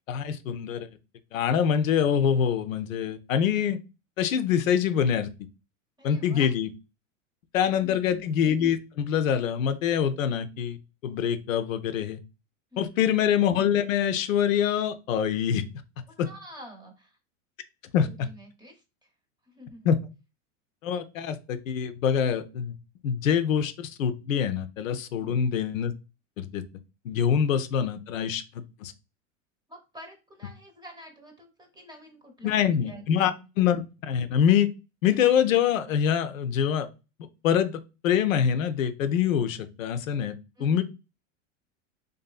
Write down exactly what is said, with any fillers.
काय सुंदर आहे ते गाणं म्हणजे ओ हो, हो. म्हणजे आणि तशीच दिसायची पण यार ती. पण अरे ती वाह! गेली. हं, त्यानंतर काय ती हं. गेली, संपलं झालं. मग ते होतं ना, की ब्रेकअप वगैरे हे. मग हं. फिर मेरे मोहल्ले में ऐश्वर्या आई. असं. हां. इंटरेस्टिंग आहे ट्विस्ट. तर काय असतं, की बघा जे गोष्ट सुटली आहे ना, त्याला सोडून देणं गरजेचं आहे. घेऊन बसलो ना, तर आयुष्यात फसतो. मग परत पुन्हा हेच गाणं आठवतं का, की नवीन कुठलं नाही, नाही. ऐकलंय? मग आता नवीन आहे ना, मी मी तेव्हा जेव्हा ह्या जेव्हा परत प्रेम आहे ना ते कधीही होऊ शकतं, असं नाही. हं. तुम्ही